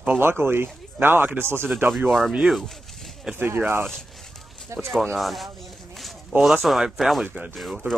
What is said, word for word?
But luckily, now I can just listen to W R M U and figure out what's going on. Well, that's what my family's going to do. They're